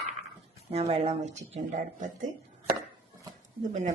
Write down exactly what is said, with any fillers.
ഞാൻ വെള്ളം വെച്ചിട്ടുണ്ട് അടുപ്പത്ത്. ഇത് പിന്നെ